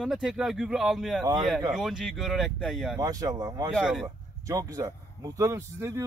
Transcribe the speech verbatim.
tekrar gübre almaya Harika. diye yoncayı görerekten yani. Maşallah maşallah. Yani. Çok güzel. Muhtarım siz ne diyorsunuz?